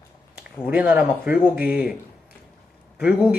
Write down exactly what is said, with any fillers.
우리나라 막 불고기 불고기